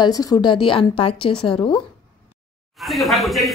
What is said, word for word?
కలిసి ఫుడ్ అది అన్‌ప్యాక్ చేశారు.